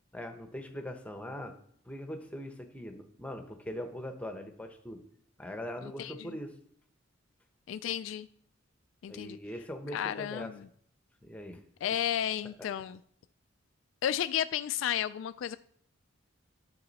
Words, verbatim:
É, não tem explicação. Ah, por que que aconteceu isso aqui? Mano, porque ele é o purgatório, ele pode tudo. Aí a galera não gostou por Entendi. isso. Entendi. Entendi. E esse é o medo que eu tô Caramba. dessa. E aí? É, então. Eu cheguei a pensar em alguma coisa